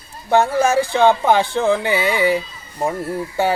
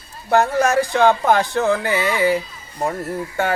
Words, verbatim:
বাংলার সব আসনে মনটা